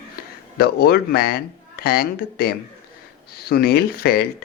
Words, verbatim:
The old man thanked them. Sunil felt